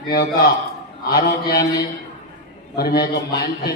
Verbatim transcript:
మీ యొక్క ఆరోగ్యాన్ని మరి మీ యొక్క మైండ్